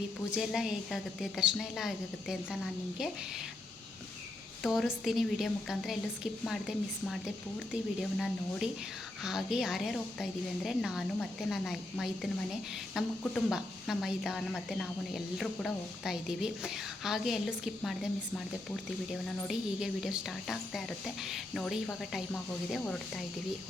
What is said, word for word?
ಈ ಪೂಜೆ ಎಲ್ಲ ಹೇಗಾಗುತ್ತೆ, ದರ್ಶನ ಎಲ್ಲ ಹೇಗಾಗುತ್ತೆ ಅಂತ ನಾನು ನಿಮಗೆ ತೋರಿಸ್ತೀನಿ ವಿಡಿಯೋ ಮುಖಾಂತರ. ಎಲ್ಲೂ ಸ್ಕಿಪ್ ಮಾಡಿದೆ ಮಿಸ್ ಮಾಡಿದೆ ಪೂರ್ತಿ ವಿಡಿಯೋನ ನೋಡಿ. ಹಾಗೆ ಯಾರ್ಯಾರು ಹೋಗ್ತಾ ಇದ್ದೀವಿ ಅಂದರೆ ನಾನು ಮತ್ತು ನನ್ನ ಮೈದನ ಮನೆ, ನಮ್ಮ ಕುಟುಂಬ, ನಮ್ಮ ಮೈದಾನ ಮತ್ತು ನಾವು ಎಲ್ಲರೂ ಕೂಡ ಹೋಗ್ತಾ ಇದ್ದೀವಿ. ಹಾಗೆ ಎಲ್ಲೂ ಸ್ಕಿಪ್ ಮಾಡಿದೆ ಮಿಸ್ ಮಾಡಿದೆ ಪೂರ್ತಿ ವಿಡಿಯೋನ ನೋಡಿ. ಹೀಗೆ ವಿಡಿಯೋ ಸ್ಟಾರ್ಟ್ ಆಗ್ತಾ ಇರುತ್ತೆ ನೋಡಿ. ಇವಾಗ ಟೈಮ್ ಆಗೋಗಿದೆ, ಹೊರಡ್ತಾ ಇದ್ದೀವಿ.